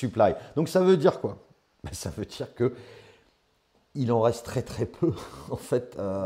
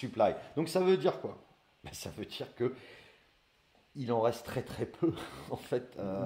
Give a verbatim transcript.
supply. Donc ça veut dire quoi? Ben, ça veut dire que il en reste très très peu en fait. Euh,